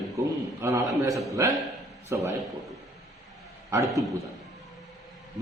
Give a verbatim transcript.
இருக்கும். அதனால மேசத்துல செவ்வாயை போட்டு அடுத்து புதன்